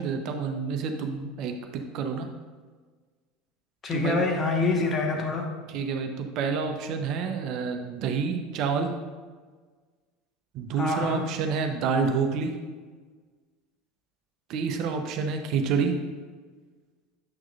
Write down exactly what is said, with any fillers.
देता हूँ, उनमें से तुम एक पिक करो ना। तो ठीक है भाई, भाई, हाँ ये इजी रहेगा थोड़ा। ठीक है भाई, तो पहला ऑप्शन है अ, दही चावल। हाँ दूसरा हाँ। ऑप्शन है दाल ढोकली। तीसरा ऑप्शन है खिचड़ी।